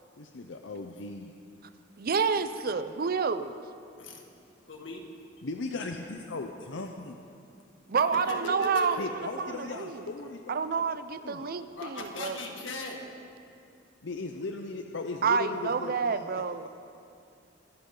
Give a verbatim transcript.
This nigga O D. Yes, sir. Who else? Who, me? Me, we gotta get this out, huh? Bro, I don't know how. I don't know how to get the link thing, bro. It's literally, bro. It's literally I know that, bro.